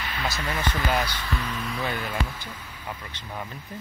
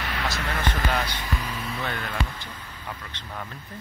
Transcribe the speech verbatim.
más o menos son las nueve de la noche aproximadamente.